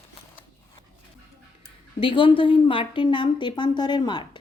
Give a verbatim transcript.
দিগন্তহীন মাঠটির নাম তেপান্তরের মাঠ।